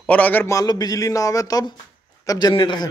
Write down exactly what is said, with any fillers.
और अगर मान लो बिजली ना आवे तब तब जनरेटर है